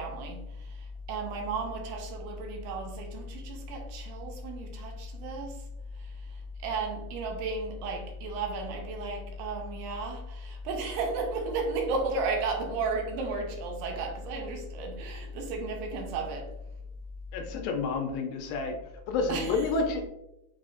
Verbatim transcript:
family. And my mom would touch the Liberty Bell and say, don't you just get chills when you touch this? And, you know, being like eleven, I'd be like, um, yeah. But then, but then the older I got, the more the more chills I got, because I understood the significance of it. It's such a mom thing to say. But listen, let me let you